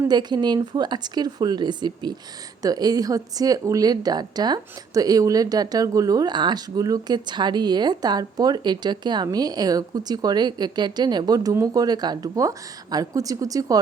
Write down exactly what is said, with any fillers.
দেখে নিন আজকের ফুল রেসিপি। তো এই হচ্ছে উলের ডাঁটা। তো এই উলের ডাঁটাগুলোর আঁশগুলোকে ছাড়িয়ে তারপর এটাকে আমি কুচি করে কেটে নেব, ডুমো করে কাটবো আর কুচি কুচি